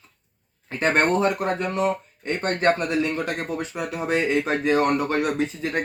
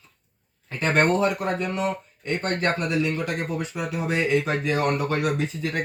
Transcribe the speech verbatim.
এটা ব্যবহার করার জন্য এই পাশ দিয়ে আপনাদের লিঙ্গটাকে প্রবেশ করাতে হবে, এই পাশ দিয়ে অন্ডকোষ বা বিসি যেটা